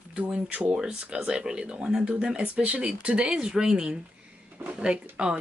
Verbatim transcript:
doing chores because I really don't want to do them, especially today is raining. Like, oh,